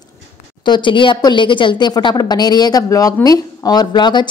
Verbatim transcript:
तो चलिए आपको लेके चलते हैं, फटाफट बने रहिएगा ब्लॉग में। और ब्लॉग अच्छा